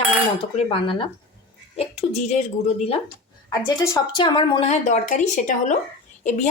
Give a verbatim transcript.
আমার মতো করে বানালাম, একটু জিরের গুঁড়ো দিলাম। আর যেটা সবচেয়ে আমার মনে হয় দরকারি সেটা হলো এই